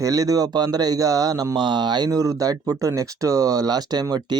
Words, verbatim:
ಎಲ್ಲಿದೀವಪ್ಪ ಅಂದ್ರೆ ಈಗ ನಮ್ಮ ಐನೂರು ದಾಟ್ಬಿಟ್ಟು ನೆಕ್ಸ್ಟ್ ಲಾಸ್ಟ್ ಟೈಮ್ ಟಿ